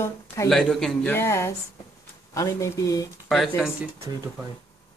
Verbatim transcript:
Lidocaine, yeah. Yes. Only maybe five centimeters. Three to five.